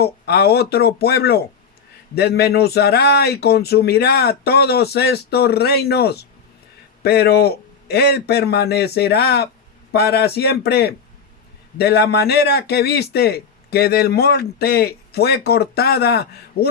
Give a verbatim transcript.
a otro pueblo. Desmenuzará y consumirá todos estos reinos, pero él permanecerá para siempre. De la manera que viste que del monte fue cortada una